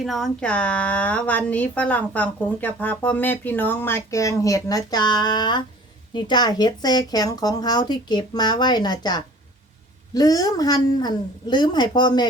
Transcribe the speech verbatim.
พี่น้องจ๋าวันนี้ฝรั่งฝั่งโขงจะพาพ่อแม่พี่น้องมาแกงเห็ดนะจ๊ะนี่จ้าเห็ดแซ่แข็งของเฮาที่เก็บมาไว้นะจ๊ะลืมหั่นหั่นลืมให้พ่อแม่